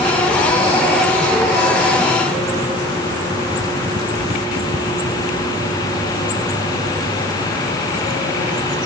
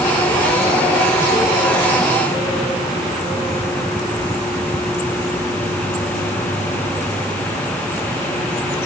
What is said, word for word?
(no speech)